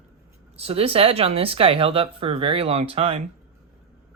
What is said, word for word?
So this edge on this guy held up for a very long time.